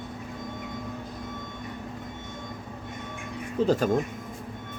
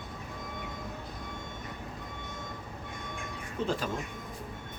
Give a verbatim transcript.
Bu da tamam.